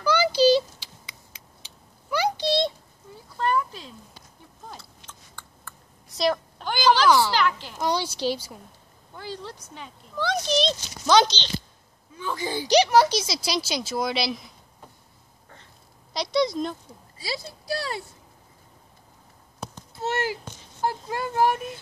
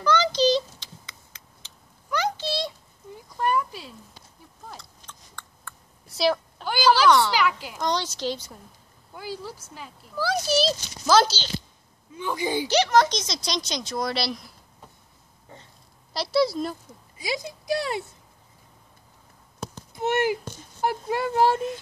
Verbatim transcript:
Monkey! Monkey! What are you clapping? Your butt. Sarah, oh, you're lip smacking. Only escapes me. Or are you lip smacking? Monkey! Monkey! Monkey! Get Monkey's attention, Jordan. That does nothing. Yes, it does. Wait, I grab Ronnie.